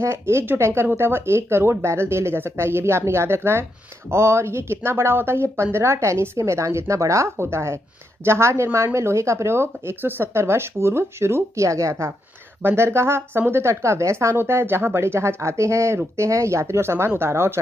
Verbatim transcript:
है। एक जो टैंकर होता है वह एक करोड़ बैरल तेल ले जा सकता है, ये भी आपने याद रखना है। और ये कितना बड़ा होता है, ये पंद्रह टेनिस के मैदान जितना बड़ा होता है। जहाज निर्माण में लोहे का प्रयोग एक सौ सत्तर वर्ष पूर्व शुरू किया गया था। बंदरगाह समुद्र तट का वह स्थान होता है जहां बड़े जहाज आते हैं, रुकते हैं, यात्री और सामान उतारा और